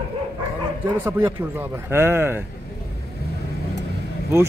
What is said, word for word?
Geri sapı yapıyoruz abi. He. Bu